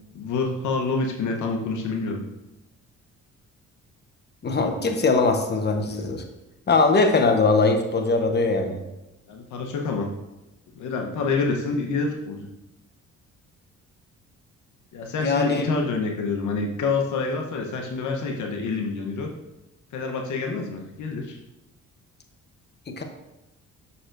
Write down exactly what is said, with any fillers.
Vlahovic mi ne, tam okunuşunu bilmiyorum. Kimse yalamazsınız bence siz. Ronaldo'ya Fener'de vallahi iyi futbolcu arıyor yani. Yani para çok ama. Veren parayı verirsin iyi de futbolcu. Ya sen şimdi Yani Icardi örnek veriyorum. Hani Galatasaray Galatasaray sen şimdi versen Icardi'ye elli milyon euro. Fenerbahçe'ye gelmez mi? Gelir.